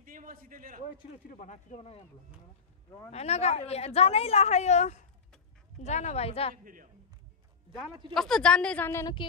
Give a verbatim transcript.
जानै ला यो जान भाइ जा कस्तो जान्दै जान्दैन के